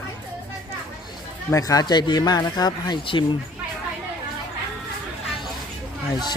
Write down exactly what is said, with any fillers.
แม่ค้าใจดีมากนะครับให้ชิมให้ชิม